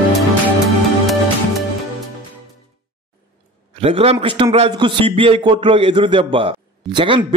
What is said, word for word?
రఘురామకృష్ణంరాజుకు CBI కోర్టులో ఎదురు దెబ్బ. జగన్